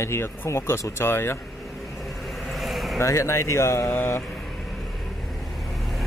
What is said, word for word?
Thì không có cửa sổ trời nhá. Đấy, hiện nay thì uh,